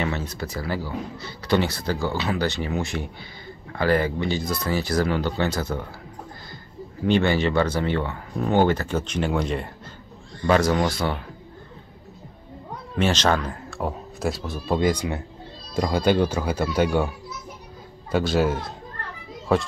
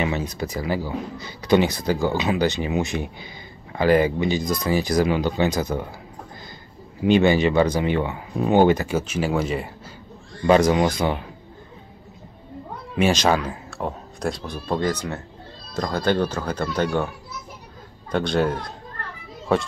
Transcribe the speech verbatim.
Nie ma nic specjalnego. Kto nie chce tego oglądać, nie musi. Ale jak będziecie, zostaniecie ze mną do końca, to mi będzie bardzo miło. Mówię, taki odcinek będzie bardzo mocno mieszany. O, w ten sposób powiedzmy. Trochę tego, trochę tamtego. Także